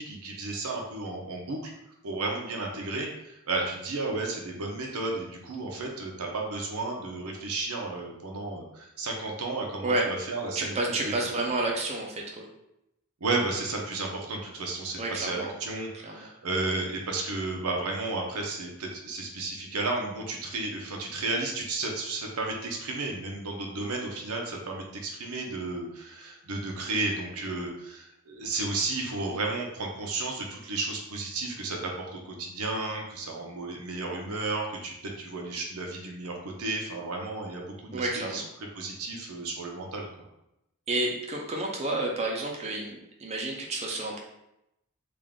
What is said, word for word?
qui faisait ça un peu en en boucle pour vraiment bien l'intégrer, bah, tu te dis: «Ah ouais, c'est des bonnes méthodes» et du coup, en fait, heu, tu as pas besoin de réfléchir, heu, pendant, heu, cinquante ans à comment tu Ouais, vas faire la tu scène passes tu coupée, passes quoi. vraiment à l'action, en fait, quoi. Ouais, bah, c'est ça le plus important de toute façon, c'est de Ouais, passer à clairement, l'action, clairement. heu et parce que, bah, vraiment après c'est peut-être c'est spécifique à l'art, mais bon tu te ré enfin tu te réalises, tu te ça te ça te permet de t'exprimer, même dans d'autres domaines au final, ça te permet de t'exprimer, de de de créer donc heu, c'est aussi il faut vraiment prendre conscience de toutes les choses positives que ça t'apporte au quotidien, que ça rend de mauvais meilleure humeur, que tu peut-être tu vois les ch la vie du meilleur côté, enfin vraiment il y a beaucoup Ouais, d'aspects qui clairement. sont très positifs, heu, sur le mental, quoi. Et co comment toi, heu, par exemple, im imagine que tu sois sur un